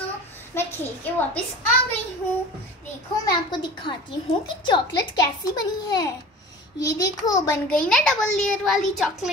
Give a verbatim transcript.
तो मैं खेल के वापस आ गई हूँ। देखो मैं आपको दिखाती हूँ कि चॉकलेट कैसी बनी है। ये देखो बन गई ना डबल लेयर वाली चॉकलेट।